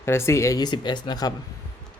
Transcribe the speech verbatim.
Galaxy เอ ยี่สิบ เอส นะครับ